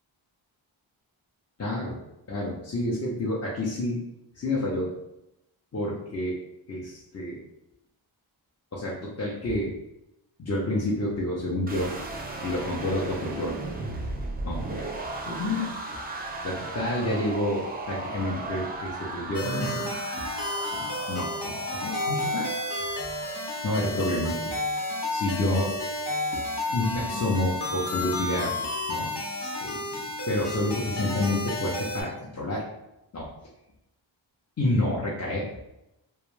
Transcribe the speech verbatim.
Claro, claro. Sí, es que, digo, aquí sí sí me falló, porque, este, o sea, total que yo al principio, te digo, según yo, y lo concuerdo con tu error, ¿no? Total, ya llegó a en entre este, pues, viernes. No. No hay problema. Si yo me asomo por curiosidad, ¿no? Eh, pero soy lo suficientemente fuerte para controlar, ¿no? Y no recaer.